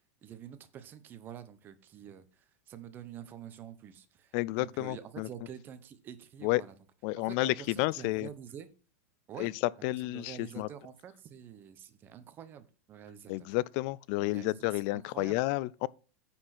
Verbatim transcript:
il y avait une autre personne qui, voilà, donc euh, qui, euh, ça me donne une information en plus. Donc, euh, il y a- Exactement. en fait, il y a Mhm. quelqu'un qui écrit, Ouais, voilà. Donc, ouais. en On fait, a la personne l'écrivain, qui a c'est, réalisé, il ouais, la personne, le s'appelle, je je me réalisateur, rappelle. en fait, c'est, c'était incroyable, le réalisateur. Exactement. Le Le réalisateur, réalisateur, il est c'est incroyable. incroyable.